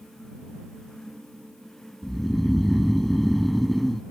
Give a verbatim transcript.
(no speech)